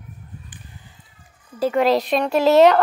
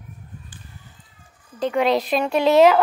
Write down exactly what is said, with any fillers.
decoration के लिए